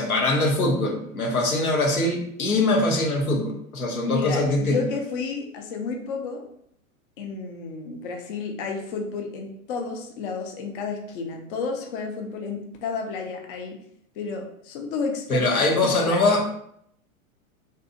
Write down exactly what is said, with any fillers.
Separando el fútbol, me fascina Brasil y me fascina el fútbol. O sea, son dos Mira, cosas distintas. Yo que fui hace muy poco, en Brasil hay fútbol en todos lados, en cada esquina. Todos juegan fútbol en cada playa, hay, pero son dos extremos. Pero hay bossa nova